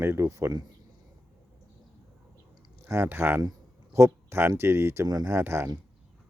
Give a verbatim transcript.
ในรูฝนห้าฐานพบฐานเจดีย์จำนวนห้าฐาน